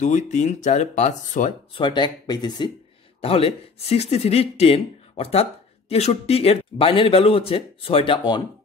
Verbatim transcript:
দুই তিন চার পাঁচ ছয় ছয়টা এক পাইতেছি। তাহলে সিক্সটি থ্রি টেন অর্থাৎ তেষট্টি এর বাইনারি ভ্যালু হচ্ছে ছয়টা অন।